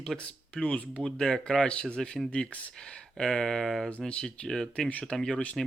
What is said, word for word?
Simplex Plus буде краще за Findix, е, значить, тим, що там є ручний